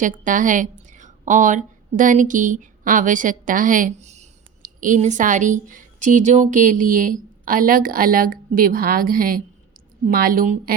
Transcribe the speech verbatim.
आवश्यकता है और धन की आवश्यकता है। इन सारी चीज़ों के लिए अलग अलग विभाग हैं, मालूम